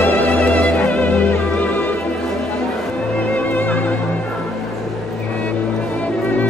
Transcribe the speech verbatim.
(no speech)